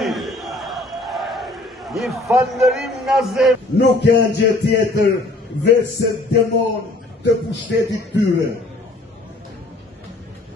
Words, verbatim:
Një falënderim nga zemra. Nuk ka gjë tjetër veç se demon të pushtetit tyre.